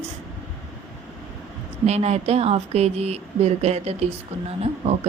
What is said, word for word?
నేనైతే half KG బీరకాయ అయితే తీసుకున్నాను. ఒక